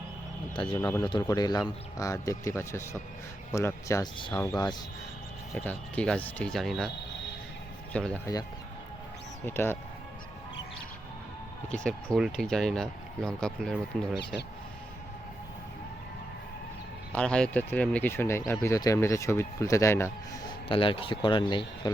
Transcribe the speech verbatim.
তার জন্য আবার নতুন করে এলাম। আর দেখতে পাচ্ছ সব গোলাপ চাষ, ঝাউ গাছ, এটা কী গাছ ঠিক জানি না, চলো দেখা যাক। এটা কিসের ফুল ঠিক জানি না, লঙ্কা ফুলের মতন ধরেছে। আর হাতের এমনি কিছু নেই, আর ভিতরে এমনিতে ছবি তুলতে দেয় না, তাহলে আর কিছু করার নেই।